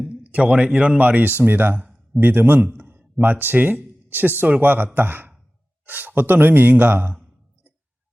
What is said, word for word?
격언에 이런 말이 있습니다. 믿음은 마치 칫솔과 같다. 어떤 의미인가?